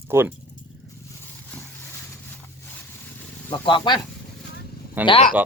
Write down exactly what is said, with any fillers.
คุณมากอกมั้ยนั่นนี่มากอก